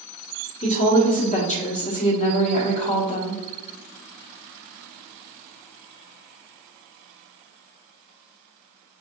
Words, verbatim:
He told of his adventures as he had never yet recalled them.